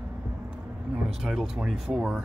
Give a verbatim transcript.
known as Title twenty-four.